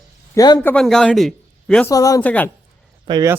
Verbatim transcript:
કેમ કે પણ ગાંહડી વેચવા જવાનું છે કાઢ ભાઈ.